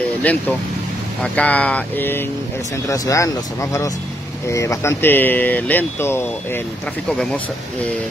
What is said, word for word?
eh, lento acá en el centro de la ciudad, en los semáforos, eh, bastante lento el tráfico. Vemos eh,